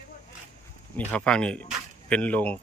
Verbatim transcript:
นี่ครับฝั่งนี้เป็นโรง